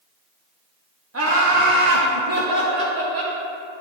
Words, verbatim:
(no speech)